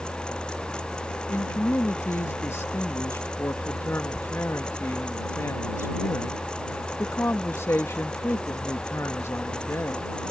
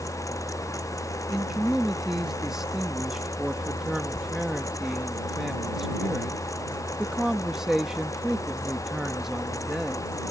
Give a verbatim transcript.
In communities distinguished for fraternity and family spirit, the conversation frequently turns on the dead.